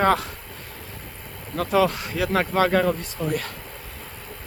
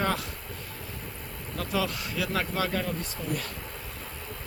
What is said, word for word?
no to jednak waga robi swoje.